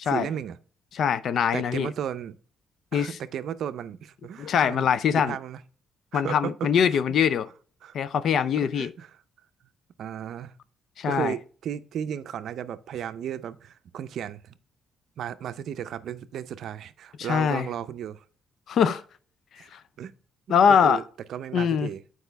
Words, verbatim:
ใช่สี่เล่มเองเหรอใช่แต่นายแต่นะเกมพี่เมอร์โซน มีแต่เกมเมอร์โซนมัน ใช่มันหลายซี กี่ซั่นภาคแล้วนะ มันทำมันยืดอยู่มันยืดอยู่เฮ้ยเขาพยายามยืดพี่ อ่าก็ใช่คือที่ที่จริงเขาน่าจะแบบพยายามยืดแบบคนเขียน มามาสักทีเถอะครับเล่นเล่นสุดท้าย เราใช่ กำลังรอคุณอยู่ แล้วก็ก็คือแต่ก็ไม่อืมาสักมที